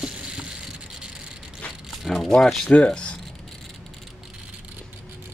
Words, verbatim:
Now watch this.